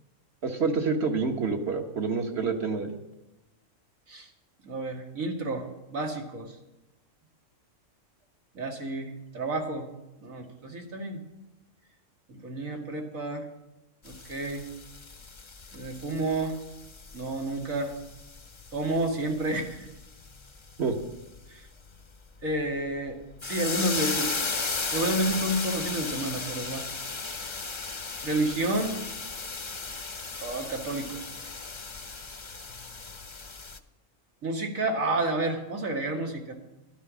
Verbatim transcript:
Hace falta cierto vínculo para por lo menos sacarle el tema de... A ver, intro, básicos. Ya sí, trabajo. No, pues así está bien. Compañía, prepa. Ok. Eh, fumo. No, nunca. Tomo, siempre. Oh, Eh, sí, algunas veces. Algunas veces son solo fines de semana, pero igual. Religión, ah, católico. Música, ah, a ver, vamos a agregar música.